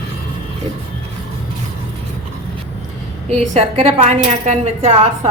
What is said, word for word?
ഈ ശർക്കര പാനിയാക്കാൻ വെച്ച ആ